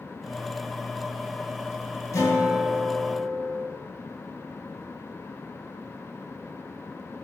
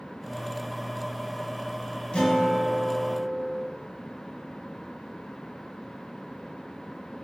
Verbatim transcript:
(no speech)